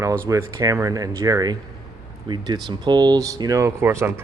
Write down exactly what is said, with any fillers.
I was with Cameron and Jerry. We did some pulls, you know, of course on